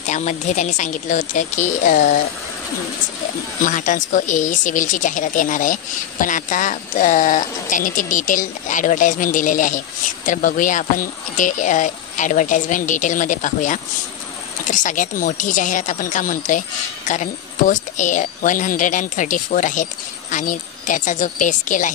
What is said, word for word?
त्यामध्ये त्यांनी सांगितलं होतं की महाट्रान्सको एई सिव्हिलची जाहिरात येणार आहे, पण आता त्यांनी ती डिटेल ॲडव्हर्टाइजमेंट दिलेली आहे. तर बघूया आपण ते ॲडव्हर्टाइजमेंट डिटेलमध्ये पाहूया. तर सगळ्यात मोठी जाहिरात आपण का म्हणतोय, कारण post A one hundred and thirty four आहेत आणि त्याचा जो पे स्केल आहे